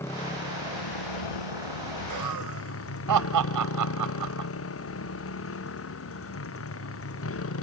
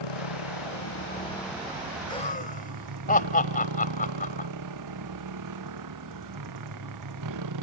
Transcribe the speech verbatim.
Ha ha ha ha ha ha.